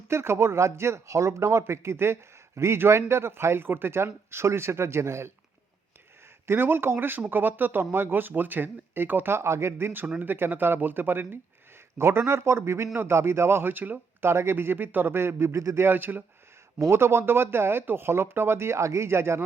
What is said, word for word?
সূত্রের খবর, রাজ্যের হলফনামার প্রেক্ষিতে রিজয়েন্ডার ফাইল করতে চান সলিসিটর জেনারেল। তৃণমূল কংগ্রেস মুখপাত্র তন্ময় ঘোষ বলছেন, এই কথা আগের দিন শুনানিতে কেন তারা বলতে পারেননি? ঘটনার পর বিভিন্ন দাবি দেওয়া হয়েছিল, তার আগে বিজেপির তরফে বিবৃতি দেওয়া হয়েছিল। মমতা বন্দ্যোপাধ্যায় তো হলফনামা দিয়ে আগেই যা জানান